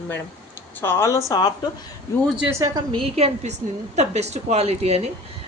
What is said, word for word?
Madam, చాలా soft, use చేశాక మీకే అనిపిస్తుంది ఇంత బెస్ట్ క్వాలిటీ అని.